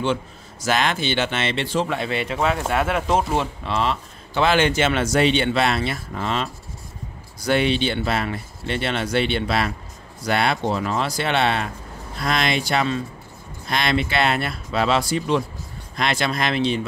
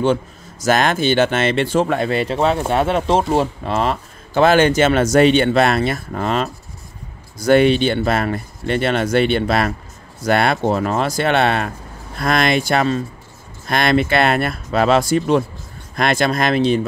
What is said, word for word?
luôn. Giá thì đợt này bên shop lại về cho các bác cái giá rất là tốt luôn. Đó, các bác lên cho em là dây điện vàng nhá. Đó, dây điện vàng này, lên cho em là dây điện vàng. Giá của nó sẽ là hai trăm hai mươi k nhá, và bao ship luôn, hai trăm hai mươi nghìn.